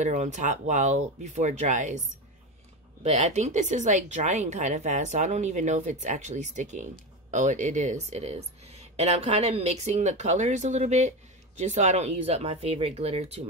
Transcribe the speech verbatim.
glitter on top while before it dries. But I think this is like drying kind of fast, so I don't even know if it's actually sticking. Oh, it, it is, it is. And I'm kind of mixing the colors a little bit just so I don't use up my favorite glitter too much.